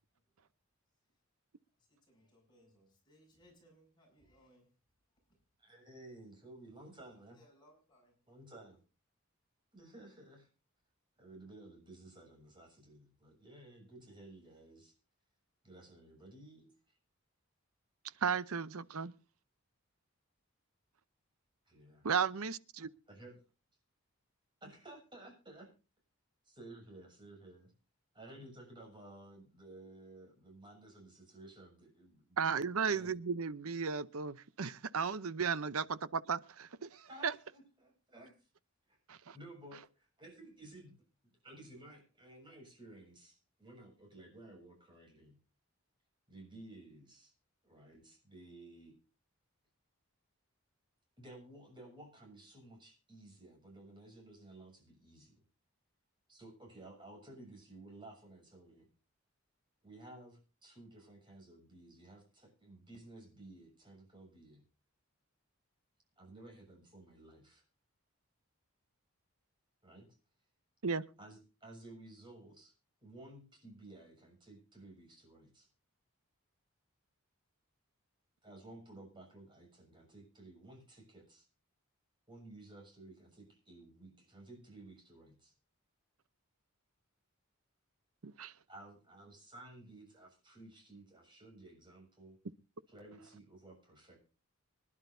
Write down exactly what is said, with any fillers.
See Timmy Topaz on stage. Hey Timmy, how you doing? Hey, Kobe, long time, man. Yeah, long time. Long time. I mean, a bit on the business side on the Saturday, but yeah, good to hear you guys. Good afternoon, everybody. Hi, Tuka. Yeah. We have missed you. I heard. Same here, same here. I heard you talking about the the madness of the situation. Ah, it's not easy to be at all. I want to be an Oga Kwata Kwata. No, but I think you see, at least in my in my experience, when I okay, like where I work currently, the D As, right? They their work their work can be so much easier, but the organization doesn't allow it to be easy. So okay, I'll, I'll tell you this. You will laugh when I tell you. We have two different kinds of B As. We have te- business B A, technical B A. I've never heard that before in my life. Right? Yeah. As as a result, one P B I can take three weeks to write. As one product backlog item can take three. One ticket, one user story can take a week. Can take three weeks to write. I've I've signed it. I've preached it. I've shown the example. Clarity over perfect.